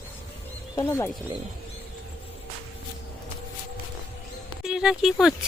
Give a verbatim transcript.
চলো বাড়ি চলে যাই। স্ত্রীরা কি করছে?